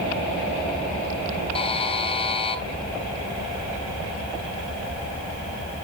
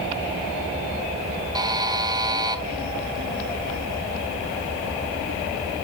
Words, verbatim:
(no speech)